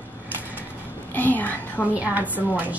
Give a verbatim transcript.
And let me add some more